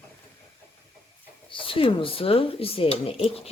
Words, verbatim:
Suyumuzu üzerine ekliyoruz.